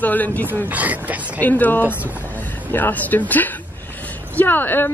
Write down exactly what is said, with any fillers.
soll in diesem Indoor. Ja, stimmt. Ja, ähm.